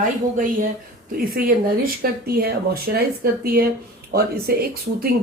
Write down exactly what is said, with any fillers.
dry हो गई है तो इसे ये नरिश करती है, मॉइस्चराइज करती है और इसे एक सूथिंग